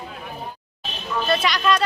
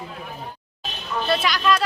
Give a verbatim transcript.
তো চা খাওয়া